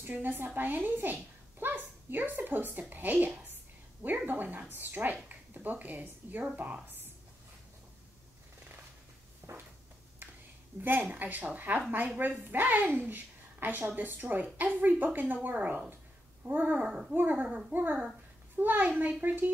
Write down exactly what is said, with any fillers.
string us up by anything. Plus, you're supposed to pay us. We're going on strike. The book is Your Boss. Then I shall have my revenge. I shall destroy every book in the world. Whir, whir, whir. Fly, my pretty